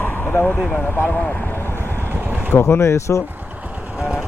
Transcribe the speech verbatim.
এটা হতেই পারে না, পারবো না। কখনো এসো।